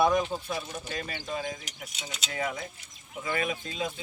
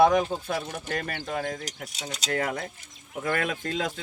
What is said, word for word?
ఆరు నెలలకు ఒకసారి కూడా పేమెంట్ అనేది ఖచ్చితంగా చేయాలి. ఒకవేళ ఫీల్డ్